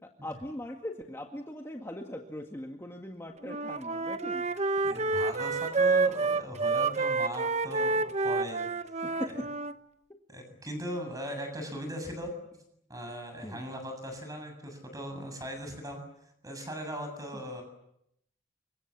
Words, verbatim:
তা আপনি মার খেয়েছেন? আপনি তো বোধহয় ভালো ছাত্র ছিলেন। কোনদিন মার-টার খাননি, নাকি? ভালো ছাত্র হলেও তো মার তো পড়ে। এ কিন্তু এ একটা সুবিধা ছিল। আ হুম। হ্যাংলা পাতলা ছিলাম, একটু ছোট সাইজও ছিলাম। এ স্যারেরা অত